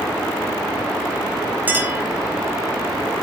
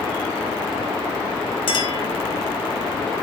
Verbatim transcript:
(no speech)